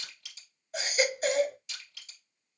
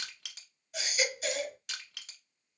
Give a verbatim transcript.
(no speech)